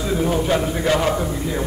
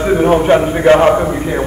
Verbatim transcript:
Sitting home trying to figure out how come you can't